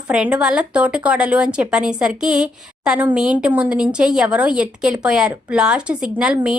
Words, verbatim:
Friend వాళ్ళ తోటికోడలు అని చెప్పనేసరికి తను మీ ఇంటి ముందు నుంచే ఎవరో ఎత్తుకెళ్ళిపోయారు. లాస్ట్ సిగ్నల్ మీ